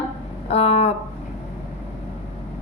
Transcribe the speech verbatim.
uh,